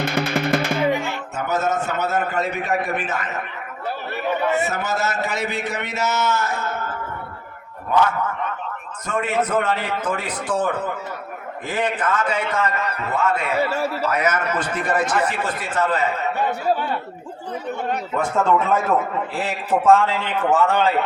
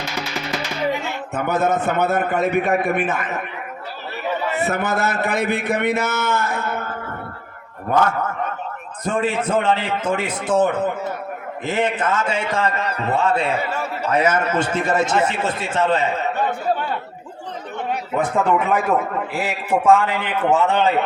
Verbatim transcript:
थांबा जरा, समाधान काळे बी काय कमी नाही, समाधान काळे बी कमी नाही. वाह, जोडी जोड आणि तोडीस तोड, एक आ गए था वाह गए. आयार कुस्ती करायची, अशी कुस्ती चालू आहे. वस्ताद उठलाय तो, एक तुफान आणि एक वादळ.